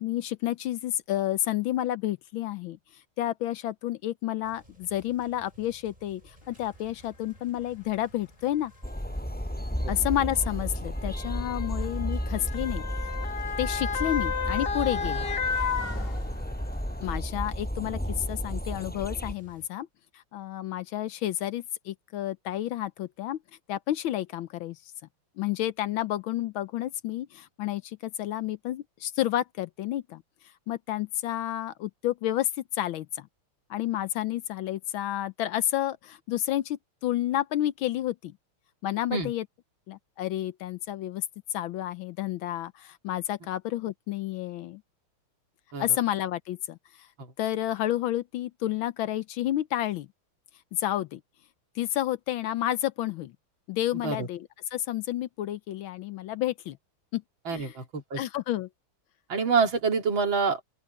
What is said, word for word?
मी शिकण्याची जी स अ, संधी मला भेटली आहे, त्या अपयशातून एक मला जरी मला अपयश येते, पण त्या अपयशातून पण मला एक धडा भेटतोय ना, असं मला समजलं. त्याच्यामुळे मी खचले नाही. ते शिकले मी आणि पुढे गेले. माझ्या एक तुम्हाला किस्सा सांगते, अनुभवच आहे माझा. अ, माझ्या शेजारीच एक अ, ताई राहत होत्या. त्या पण शिलाई काम करायच्या. म्हणजे त्यांना बघून बघूनच मी म्हणायची का चला मी पण सुरुवात करते, नाही का. मग त्यांचा उद्योग व्यवस्थित चालायचा आणि माझा नाही चालायचा. तर असं दुसऱ्यांची तुलना पण मी केली होती. हं. मनामध्ये येतं आपल्या, "अरे, त्यांचा व्यवस्थित चालू आहे धंदा, माझा हं. का बरं होत नाहीये?" असं बरोबर. मला वाटायचं. हो. तर अ, हळू-हळू ती तुलना करायचीही मी टाळली. जाऊ दे, तिचं होतंय ना, माझं पण होईल. देव मला बरोबर. देईल असं समजून मी पुढे गेले आणि मला भेटलं. अरे वाह! खूपच छान. हो. आणि मग असं कधी तुम्हाला